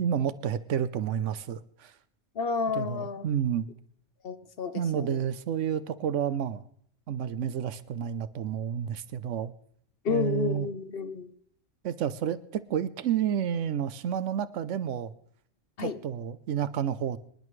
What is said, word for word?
今もっと減ってると思います。あけど、うあ、ん。ねそうでなすね。ので、そういうところはまあ、あんまり珍しくないなと思うんですけど、えうんうんーうんうん。え、じゃあそれ結構壱岐の島の中でも、ちょっはい。と田舎の方